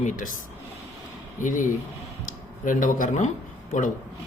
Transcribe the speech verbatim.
Metres. ఇది రెండవ కర్ణం పొడవు.